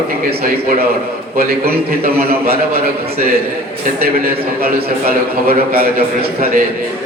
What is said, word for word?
ଟିକେ ଶୋଇପଡ଼ ବୋଲି କୁଣ୍ଠିତ ମନ ବାର ବାର ଘସେ। ସେତେବେଳେ ସକାଳୁ ସକାଳୁ ଖବରକାଗଜ ପୃଷ୍ଠାରେ